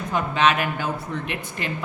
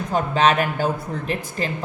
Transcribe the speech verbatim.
for bad and doubtful debts ten